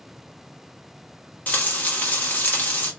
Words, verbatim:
(no speech)